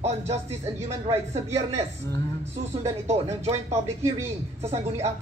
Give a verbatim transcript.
on Justice and Human Rights sa Biyernes. Uh-huh. Susundan ito ng joint public hearing sa sangguniang